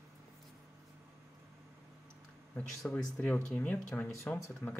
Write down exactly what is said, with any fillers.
На часовые стрелки и метки нанесен цветонакреплитель